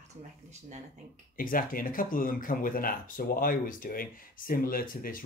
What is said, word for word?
pattern recognition then, I think. Exactly, and a couple of them come with an app. So what I was doing, similar to this